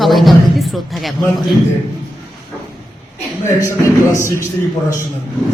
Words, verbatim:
সবাই তার প্রতি শ্রদ্ধা জ্ঞাপন করেন। আমরা একসাথে ক্লাস সিক্স থেকে পড়াশোনা